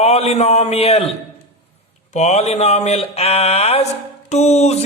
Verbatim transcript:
polynomial polynomial as two